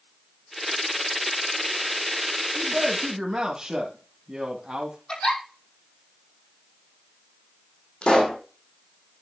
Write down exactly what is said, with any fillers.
You better keep your mouth shut, yelled Alf.